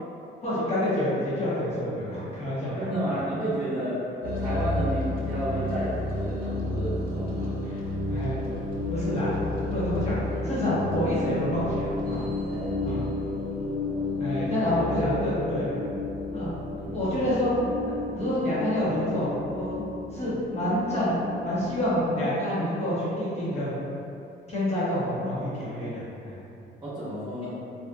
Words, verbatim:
或许干脆觉得直接就要可以做歌了，开玩笑的。真的吗？你会觉得呃台湾的女比较会在乎这个歌词的重吗？哎，不是啦，不能这么讲，至少我一直也很抱歉啊啊，哎，当然我不想更对啊，我觉得说，如果两岸要合作，我是蛮赞，蛮希望两岸能够去订定个天灾共同防御条约的，哎。哦，怎么说呢？